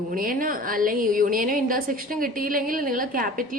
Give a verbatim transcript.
യൂണിയനോ അല്ലെങ്കിൽ യൂണിയനോ ഇന്റർസെക്ഷനും കിട്ടിയില്ലെങ്കിൽ നിങ്ങൾ ക്യാപിറ്റൽ